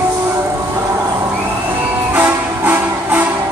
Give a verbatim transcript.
(no speech)